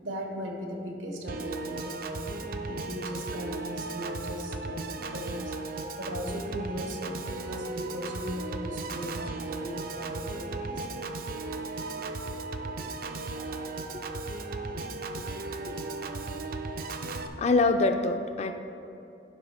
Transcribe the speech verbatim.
That might be the biggest advantage about it. It teaches kindness, not just others, but also to yourself because the person who is doing I love that thought. And